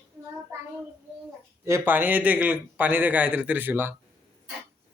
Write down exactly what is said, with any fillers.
ए पाणी येते पाणी दे काहीतरी त्रिशूला.